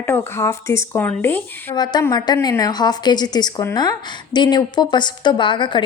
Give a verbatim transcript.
ఒక హాఫ్ తీసుకోండి. తర్వాత మటన్ నేను హాఫ్ కేజీ తీసుకున్నా. దీన్ని ఉప్పు పసుపుతో బాగా కడిగి